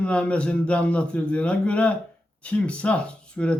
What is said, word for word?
Namesinde anlatıldığına göre timsah sureti